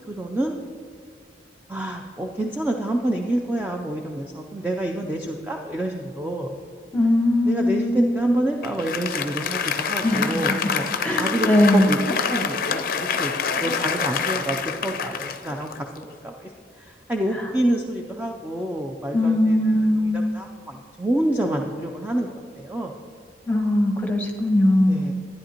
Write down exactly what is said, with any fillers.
그거는 아, 어, 괜찮아. 다음번에 이길 거야. 뭐 이러면서. 그럼 내가 이거 내줄까? 이런 식으로. 음. 내가 내줄 테니까 한번 해봐. 뭐 이런 식으로 하기도 하고. 자기가 네. 거기 펼치는 거죠. 내 자기가 안 배워가지고 더 나랑 바꾸니까. 아니, 웃기는 소리도 하고, 말도 안 되는 농담도 하고, 막 저 혼자만 노력을 하는 것 같아요. 아, 그러시군요. 네.